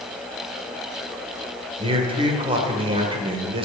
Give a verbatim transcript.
Near three o'clock in the afternoon,